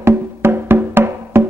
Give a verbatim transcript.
(no speech)